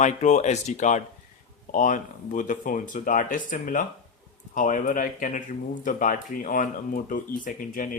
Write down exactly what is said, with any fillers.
micro S D card on both the phones. So that is similar. However, I cannot remove the battery on Moto E second gen.